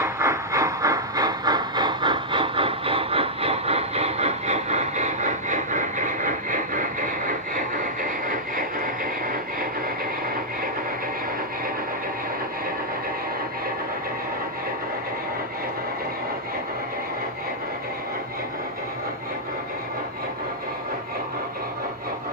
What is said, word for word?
(no speech)